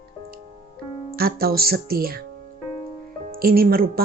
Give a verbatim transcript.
atau setia. Ini merupakan